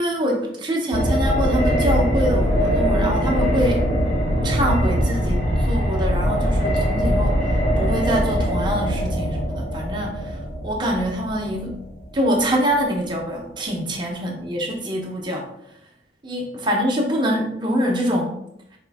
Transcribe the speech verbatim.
因为我之前参加过他们教会的活动，然后他们会忏悔自己做过的，然后就是从此以后不会再做同样的事情什么的。反正我感觉他们一个，就我参加的那个教会挺虔诚，也是基督教，一反正是不能容忍这种